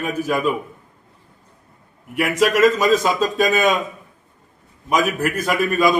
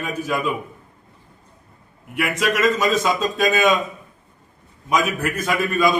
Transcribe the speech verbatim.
जाधव यांच्याकडेच माझे सातत्याने माझी भेटीसाठी मी जात